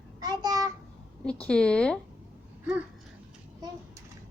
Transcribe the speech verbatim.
Ada. İki.